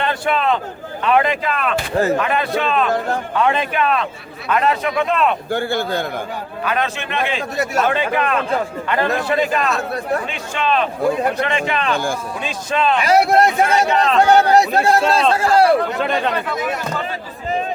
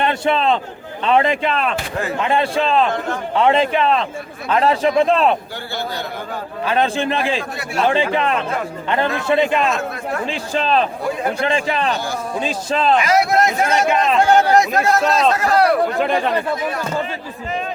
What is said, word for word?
আঠারোশো আড়াইকা আঠারোশো আড়াইকা আঠারোশো কত আঠারোশো ইমরাকে আড়াইকা আঠারোশো টাকা উনিশশো উনিশশো টাকা উনিশশো টাকা উনিশশো উনিশশো টাকা